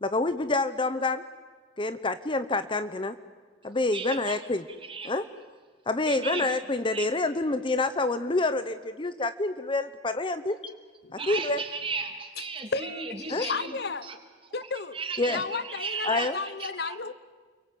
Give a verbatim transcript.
la ka wij bi jal dom gan ken kat yen kat kan kena abe bana ekpin eh abe bana ekpin de re antin mintina sa won lu yoro de introduce ka kin kwel pare antin akin le yeah I